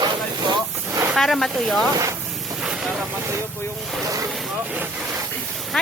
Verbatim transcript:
Para matuyo? Para matuyo po yung